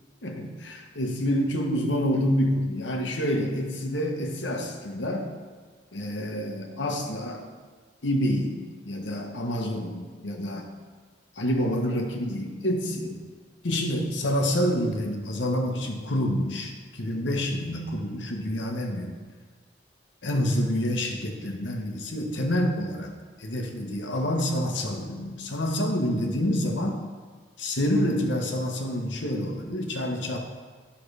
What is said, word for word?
Eksi benim çok uzman olduğum bir konu. Yani şöyle, etsi de etsi aslında eee, asla eBay'in ya da Amazon'un ya da Ali Baba'nın rakibi değil. Etsy, kişinin sanatsal ürünlerini pazarlamak için kurulmuş, iki bin beş yılında kurulmuş, şu dünyanın en büyük, en hızlı büyüyen şirketlerinden birisi ve temel olarak hedeflediği alan sanatsal ürün. Sanatsal ürün dediğimiz zaman seri üretilen sanatsal ürün şöyle olabilir. Charlie Chaplin